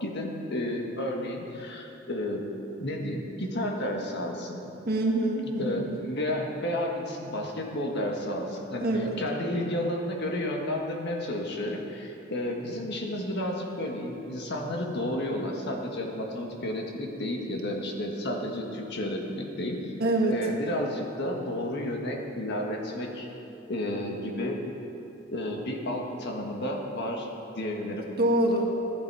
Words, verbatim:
Gidin, e, örneğin, e, ne diyeyim, gitar dersi alsın. Hı hı E, hı. veya veya gitsin basketbol dersi alsın. Hani Evet. kendi ilgi alanına göre yönlendirmeye çalışıyorum. E, bizim işimiz birazcık böyle insanları doğru yola, sadece matematik öğretmek değil ya da işte sadece Türkçe öğretmek değil. Evet. E, birazcık da doğru yöne ilerletmek e, gibi e, bir alt tanımı da var diyebilirim. Doğru.